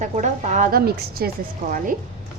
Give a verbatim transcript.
కూడా బాగా మిక్స్ చేసేసుకోవాలి.